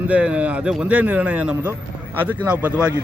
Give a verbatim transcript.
ಒಂದೇ ಅದೇ ಒಂದೇ ನಿರ್ಣಯ ನಮ್ಮದು. ಅದಕ್ಕೆ ನಾವು ಬದ್ಧವಾಗಿದ್ದೀವಿ.